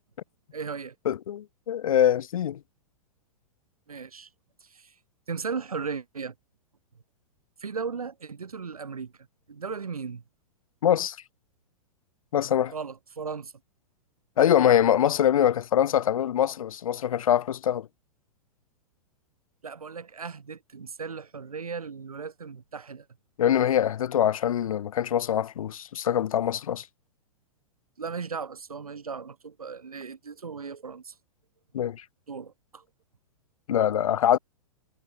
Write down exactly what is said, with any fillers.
ايه هي؟ آه سين. ماشي. تمثال الحرية في دولة اديته لأمريكا، الدولة دي مين؟ مصر. لا سمح. غلط، فرنسا. ايوه، ما هي م- مصر يا ابني، ما كانت فرنسا هتعمله لمصر، بس مصر ما كانش معاها فلوس تاخده. لا، بقول لك أهدت تمثال الحرية للولايات المتحدة. لان ما هي اهدته عشان ما كانش مصر معاها فلوس، بس ده كان بتاع مصر اصلا. لا ماليش دعوة، بس هو ماليش دعوة، مكتوب اللي اديته هي فرنسا. ماشي. دورة. لا لا،